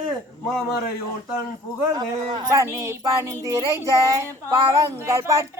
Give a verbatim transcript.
மாமரையோர் தன் புகழே பனி பணிந்திரைஞ்ச பாவங்கள் பற்ற